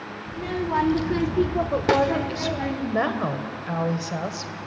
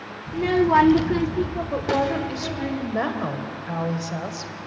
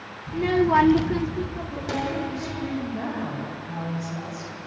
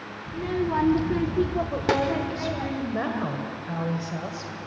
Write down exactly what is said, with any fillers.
No one can pick up a bottle spoon now, Alice asked.